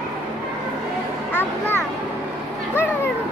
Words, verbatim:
Abla.